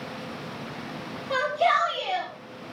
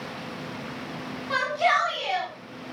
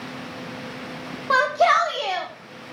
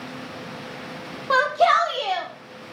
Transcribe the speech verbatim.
I'll kill you!